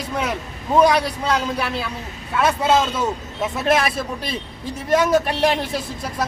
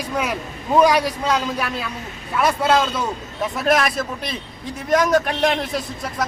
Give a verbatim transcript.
मिळेल, मूळ आदेश मिळाला म्हणजे आम्ही आम्ही शाळा स्तरावर जाऊ. त्या सगळ्या आशेपोटी ही दिव्यांग कल्याण विशेष शिक्षक